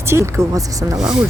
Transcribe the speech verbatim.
Тільки у вас все налагоджено.